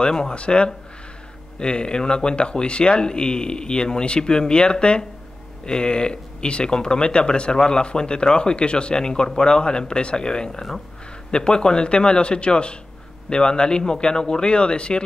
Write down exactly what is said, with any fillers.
Podemos hacer eh, en una cuenta judicial y, y el municipio invierte eh, y se compromete a preservar la fuente de trabajo y que ellos sean incorporados a la empresa que venga, ¿no? Después, con el tema de los hechos de vandalismo que han ocurrido, decirle